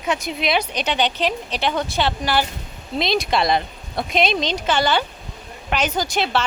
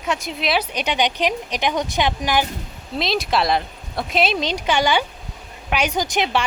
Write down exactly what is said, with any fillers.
দেখাচ্ছি ভিউয়ার্স, এটা দেখেন, এটা হচ্ছে আপনার মিন্ট কালার। ওকে, মিন্ট কালার, প্রাইস হচ্ছে